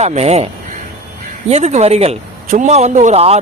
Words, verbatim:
எதுக்கு வரிகள்? சும்மா வந்து ஒரு ஆறு